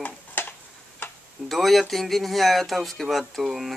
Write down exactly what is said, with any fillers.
दो या तीन दिन ही आया था, उसके बाद तो